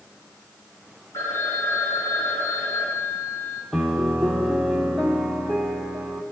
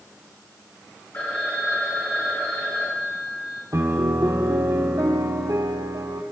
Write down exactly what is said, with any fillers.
(no speech)